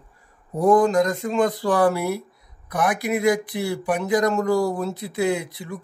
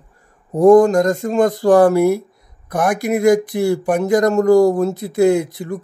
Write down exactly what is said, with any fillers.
ఓ నరసింహస్వామి, కాకిని తెచ్చి పంజరములో ఉంచితే చిలుక